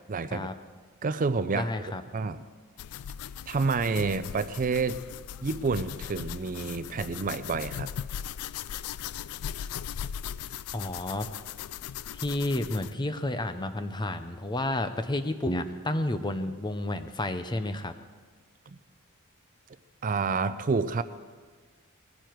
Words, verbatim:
หลังจากนั้นครับก็คือผมอยากได้รู้ครับว่าทำไมประเทศญี่ปุ่นถึงมีแผ่นดินไหวบ่อยครับอ๋อพี่เหมือนพี่เคยอ่านมาผ่านๆเพราะว่าประเทศญี่ปุ่นเนี่ยตั้งอยู่บนวงแหวนไฟใช่ไหมครับอ่าถูกครับ